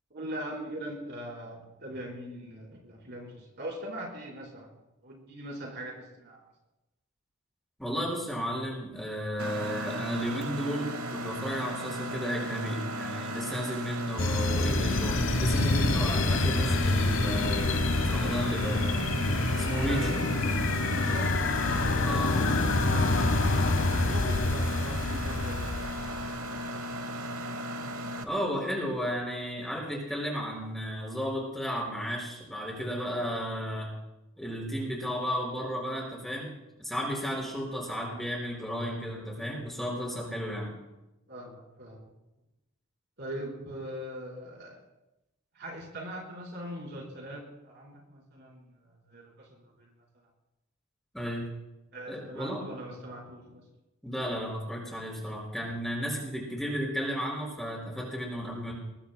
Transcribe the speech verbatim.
قول لي يا عم كده، انت بتتابع مين في الافلام والمسلسلات، او استمعت ايه مثلا؟ وديني مثلا حاجه تستمع مثلا. والله بص يا معلم، آه انا اليومين دول كنت بتفرج على مسلسل كده اجنبي، يعني لسه نازل منه. لسه في منه اخر موسم ال- في رمضان اللي فات. اسمه ريتشر. اه هو حلو، هو يعني عارف بيتكلم عن آه، ضابط طلع على المعاش بعد كده بقى. التيم بتاعه بقى بره بقى، انت فاهم، ساعات بيساعد الشرطة، ساعات بيعمل جرائم كده، انت فاهم، بس هو مسلسل حلو يعني. فاهمك فاهم. طيب، آه، ح- استمعت مثلا مسلسلات عندك مثلا زي لا كاسا دي بابيل مثلا؟ ايوه. آه، آه، استمعته والله. ولا ما استمعتوش مثلا؟ لا لا لا، ما اتفرجتش عليه بصراحة، كان ناس كتير كتير بتتكلم عنه فاتقفلت منه من قبل ما